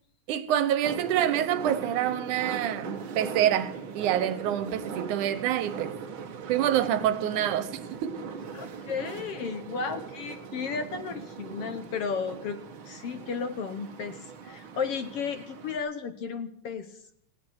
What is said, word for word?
Y cuando vi el centro de mesa, pues era una pecera y adentro un pececito beta y pues fuimos los afortunados. ¡Ey! ¡Guau! Qué, qué idea tan original! Pero creo que sí, qué loco, un pez. Oye, ¿y qué, qué cuidados requiere un pez?